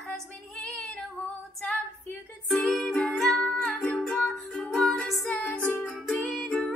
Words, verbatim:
has been here the whole time. If you could see that I'm the one who wanna set you